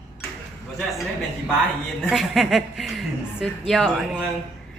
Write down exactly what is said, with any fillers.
บ่ใช่ไม่เป็นสีฟ้าอย่างเย็นสุดยอด